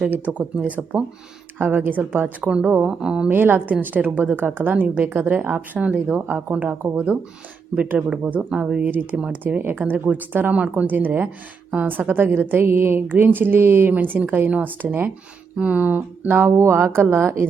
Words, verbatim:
ಫ್ರೆಶ್ಶಾಗಿತ್ತು ಕೊತ್ತಂಬರಿ ಸೊಪ್ಪು, ಹಾಗಾಗಿ ಸ್ವಲ್ಪ ಹಚ್ಕೊಂಡು ಮೇಲೆ ಹಾಕ್ತೀನಿ ಅಷ್ಟೇ, ರುಬ್ಬೋದಕ್ಕೆ ಹಾಕಲ್ಲ. ನೀವು ಬೇಕಾದರೆ ಆಪ್ಷನಲ್ ಇದು, ಹಾಕ್ಕೊಂಡು ಹಾಕೋಬೋದು, ಬಿಟ್ಟರೆ ಬಿಡ್ಬೋದು. ನಾವು ಈ ರೀತಿ ಮಾಡ್ತೀವಿ, ಯಾಕಂದರೆ ಗುಜ್ಜು ಥರ ಮಾಡ್ಕೊಂಡು ತಿಂದರೆ ಸಖತ್ತಾಗಿರುತ್ತೆ. ಈ ಗ್ರೀನ್ ಚಿಲ್ಲಿ ಮೆಣಸಿನ್ಕಾಯಿನೂ ಅಷ್ಟೇ ನಾವು ಹಾಕಲ್ಲ ಇದು